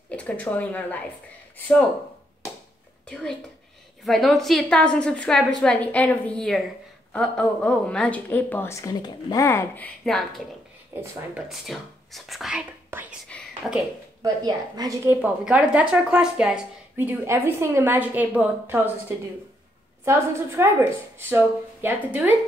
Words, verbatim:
It's controlling our life. So, do it. If I don't see a thousand subscribers by the end of the year, uh oh, oh, Magic eight Ball is gonna get mad. No, I'm kidding. It's fine, but still, subscribe, please. Okay, but yeah, Magic eight Ball. We got it. That's our quest, guys. We do everything the Magic eight Ball tells us to do. Thousand subscribers. So you have to do it.